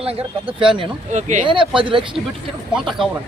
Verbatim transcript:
పెద్ద ఫ్యాన్ నేను నేనే పది లక్షలు పెట్టి కొంట కావాలండి